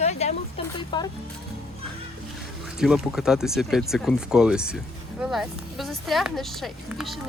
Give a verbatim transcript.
Йдемо в там той парк. Хотіла покататися п'ять секунд в колесі. Вилазь, бо застрягнеш ще і більше не